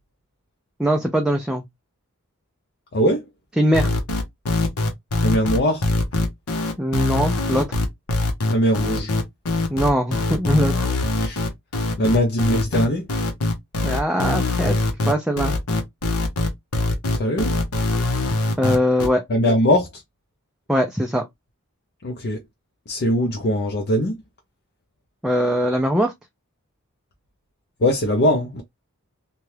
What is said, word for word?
Non, c'est pas dans l'océan. Ah ouais? C'est une mer. La mer Noire? Non, l'autre. La mer Rouge? Non, l'autre. La mer de Méditerranée? Ah, presque, pas celle-là. Sérieux? Euh, ouais. La mer Morte? Ouais, c'est ça. Ok. C'est où, du coup, en Jordanie? Euh, la mer morte? Ouais, c'est là-bas, hein.